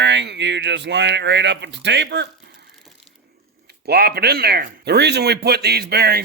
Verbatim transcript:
You just line it right up with the taper. Plop it in there. The reason we put these bearings